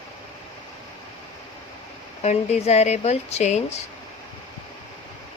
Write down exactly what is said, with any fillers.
undesirable change,